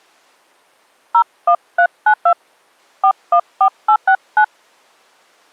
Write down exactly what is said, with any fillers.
(no speech)